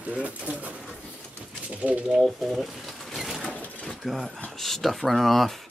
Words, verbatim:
The whole wall full of it. Got stuff running off.